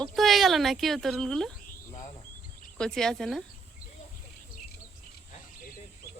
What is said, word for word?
শক্ত হয়ে গেল না কি তরুলগুলো? কচি আছে না?